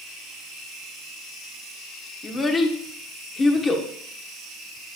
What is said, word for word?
You ready? Here we go.